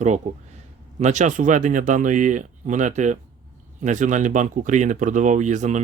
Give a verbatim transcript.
року. На час введення даної монети Національний банк України продавав її за номером